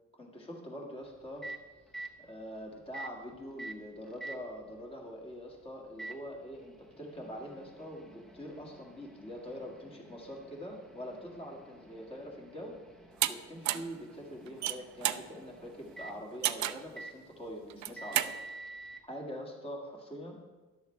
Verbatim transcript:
كنت شفت برضو يا اسطى آه، بتاع فيديو لدراجة دراجة هوائية يا اسطى، اللي هو ايه، انت بتركب عليها يا اسطى وبتطير اصلا بيك، اللي هي طايرة بتمشي في مسار كده، ولا بتطلع ولا بتنزل، هي طايرة في الجو وبتمشي، بتسافر بيها رايح جاي عادي كأنك راكب عربية او آلة، بس انت طاير مش ماشي على الأرض. حاجة يا اسطى حرفيا